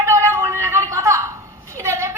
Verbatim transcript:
ওরা মনে রাখার কথা খিদে দেবে